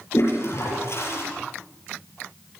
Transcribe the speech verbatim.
(no speech)